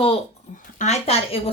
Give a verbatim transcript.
So I thought it was